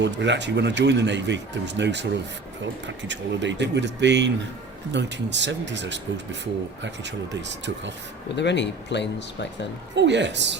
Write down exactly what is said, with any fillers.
But actually, when I joined the Navy, there was no sort of package holiday. It would have been nineteen seventies, I suppose, before package holidays took off. Were there any planes back then? Oh, yes.